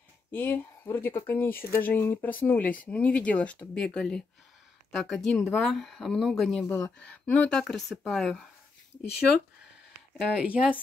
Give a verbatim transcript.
И вроде как они еще даже и не проснулись. Ну, не видела, что бегали. Так, один-два, а много не было. Ну, так рассыпаю. Еще э, я